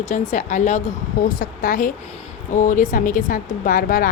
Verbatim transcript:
kitchen से अलग हो सकता है और ये समय के साथ बार बार